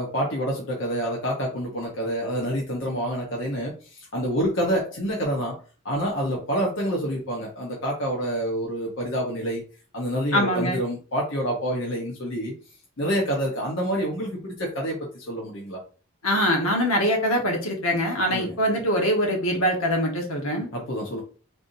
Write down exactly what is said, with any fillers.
பாட்டி வடை சுட்ட கதை, அதை காக்கா கொண்டு போன கதை, அதை நரி தந்திரம் வாங்கின கதைன்னு அந்த ஒரு கதை சின்ன கதை தான். ஆனா அதுல பல அர்த்தங்களை சொல்லியிருப்பாங்க. அந்த காக்காவோட ஒரு பரிதாப நிலை, அந்த நரியோட ஆமாங்க. தந்திரம், பாட்டியோட அப்பாவி நிலைன்னு சொல்லி நிறைய கதை இருக்கு. அந்த மாதிரி உங்களுக்கு பிடிச்ச கதையை பத்தி சொல்ல முடியுங்களா? ஆ நானும் நெறைய கதை படிச்சிருக்கிறேங்க. ஆனா சொல்லுங்க. இப்ப வந்துட்டு ஒரே ஒரு பீர்பால் கதை மட்டும் சொல்றேன். அற்புதம். சொல்லுங்க.